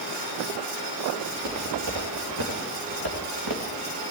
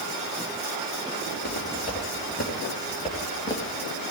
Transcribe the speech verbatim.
(no speech)